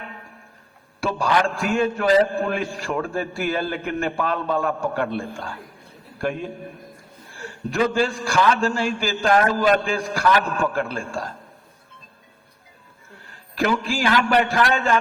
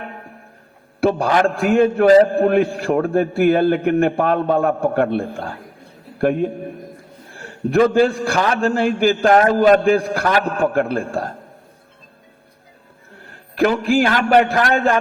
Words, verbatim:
तो भारतीय जो है पुलिस छोड़ देती है, लेकिन नेपाल वाला पकड़ लेता है। कहिए, जो देश खाद नहीं देता है वह देश खाद पकड़ लेता है, क्योंकि यहां बैठाया जाता